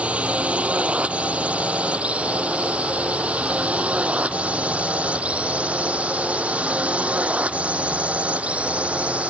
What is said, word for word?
(no speech)